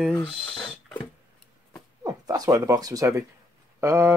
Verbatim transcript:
is... Oh, that's why the box was heavy. Uh,